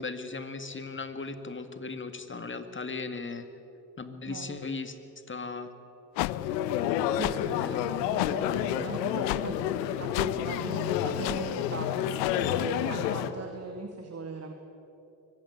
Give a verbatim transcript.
Beh, ci siamo messi in un angoletto molto carino, ci stavano le altalene, una bellissima vista. All'inizio ci vuole crema.